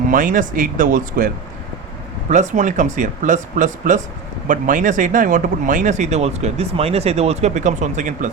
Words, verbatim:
minus eight the whole square. Plus only comes here, plus plus plus, but minus eight now I want to put minus eight the whole square. This minus eight the whole square becomes once again plus.